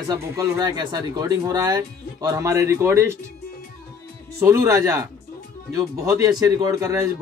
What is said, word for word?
कैसा वोकल हो रहा है, कैसा रिकॉर्डिंग हो रहा है। और हमारे रिकॉर्डिस्ट सोलू राजा जो बहुत ही अच्छे रिकॉर्ड कर रहे हैं।